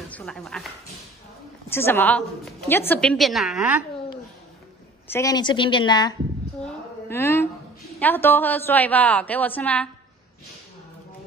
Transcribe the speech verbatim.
出来玩。吃什么？要吃便便呐啊？谁给你吃便便的？嗯，要多喝水吧，给我吃吗？